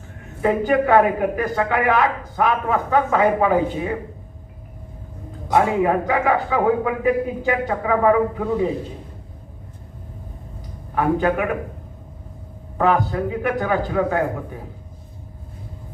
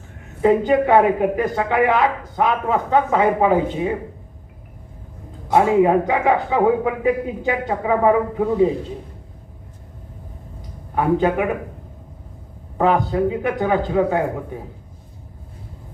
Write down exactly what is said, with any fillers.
त्यांचे कार्यकर्ते सकाळी आठ सात वाजताच बाहेर पडायचे आणि यांचा नाश्ता होईपर्यंत एक तीन चार चक्रा मारून फिरून यायचे. आमच्याकडे प्रासंगिकच रचना तयार होते.